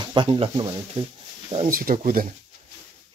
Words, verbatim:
पानी लाग्नु भनेको थियो, अनि छिटो कुदेन।